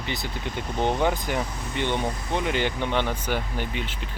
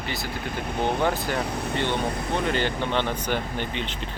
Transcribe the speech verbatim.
п'ятдесятип'ятикубова версія в білому кольорі, як на мене, це найбільш підхід.